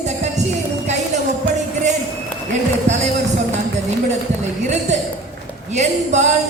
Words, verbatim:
இந்த கட்சியை உன் கையில ஒப்படைக்கிறேன் என்று தலைவர் சொன்ன அந்த நிமிடத்தில் இருந்து என் வாழ்